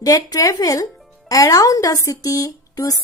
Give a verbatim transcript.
They travel around the city to